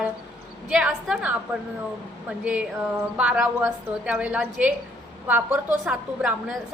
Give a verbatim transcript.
जे असतं ना आपण म्हणजे बारावं असतं त्यावेळेला जे वापरतो सातू ब्राह्मण